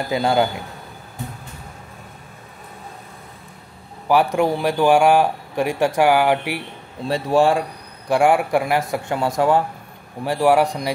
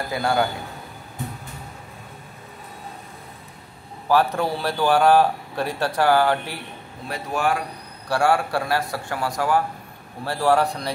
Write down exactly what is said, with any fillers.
येणार आहे. पात्र उमेदवाराकरिताच्या अटी: उमेदवार करार करण्यास सक्षम असावा. उमेदवारास